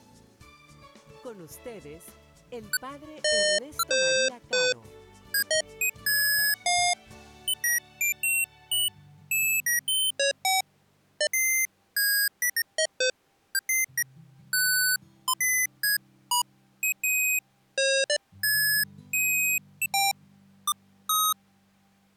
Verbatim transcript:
Con ustedes, el padre Ernesto María Caro.